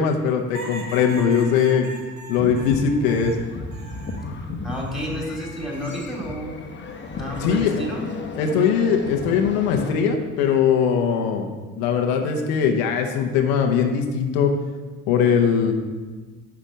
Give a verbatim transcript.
Pero te comprendo, yo sé lo difícil que es. Ah, ok, ¿no estás estudiando ahorita o nada por el estilo? Estoy, estoy en una maestría, pero la verdad es que ya es un tema bien distinto por el